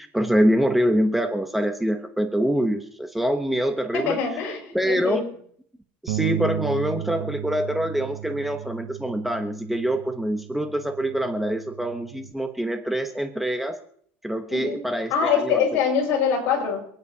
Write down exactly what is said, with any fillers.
pero se ve bien horrible, bien fea cuando sale así de repente. Uy, eso da un miedo terrible. Pero sí, pero como a mí me gusta la película de terror, digamos que el miedo solamente es momentáneo. Así que yo pues me disfruto esa película, me la he disfrutado muchísimo. Tiene tres entregas. Creo que para este ah, año... Ah, este, este año sale la cuatro.